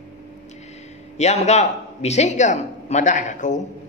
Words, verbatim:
Yang maka bisik ke madah aku